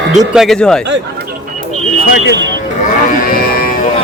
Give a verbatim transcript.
দুধ কয় কেজি হয়? ছয় কেজি।